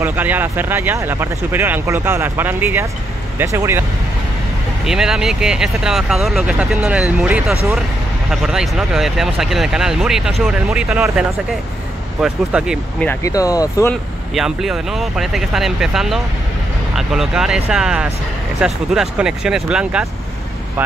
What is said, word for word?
Colocar ya la ferralla, en la parte superior han colocado las barandillas de seguridad. Y me da a mí que este trabajador lo que está haciendo en el murito sur, ¿os acordáis, no? Que lo decíamos aquí en el canal, el murito sur, el murito norte, no sé qué. Pues justo aquí, mira, quito zoom y amplío de nuevo. Parece que están empezando a colocar esas, esas futuras conexiones blancas